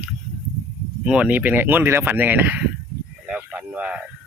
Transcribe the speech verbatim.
งวดนี้เป็นไงงวดที่แล้วฝันยังไงนะแล้วฝันว่า